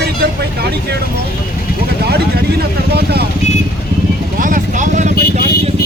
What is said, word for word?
ఇద్దరిపై దాడి చేయడము, ఒక దాడి జరిగిన తర్వాత వాళ్ళ స్థావరాలపై దాడి చేసి